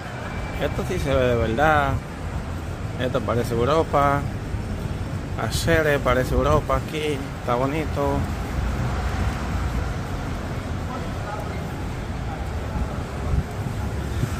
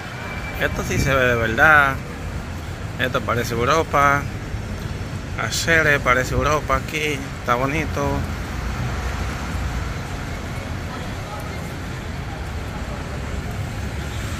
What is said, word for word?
Esto sí se ve de verdad. Esto parece Europa. Ashere parece Europa aquí. Está bonito.